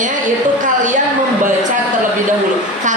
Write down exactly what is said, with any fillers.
itu kalian membaca terlebih dahulu.